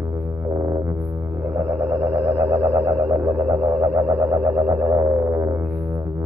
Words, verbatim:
(no speech)